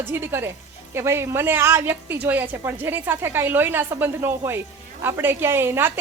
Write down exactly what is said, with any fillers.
જીદ કરે કે ભાઈ મને આ વ્યક્તિ જોઈએ છે, પણ જેની સાથે કાંઈ લોહીના સંબંધ ન હોય, આપણે ક્યાંય નાતે